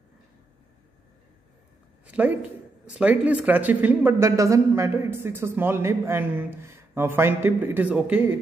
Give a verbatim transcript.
Slight, slightly scratchy feeling, but that doesn't matter. It's it's a small nib and uh, fine tipped. It is okay.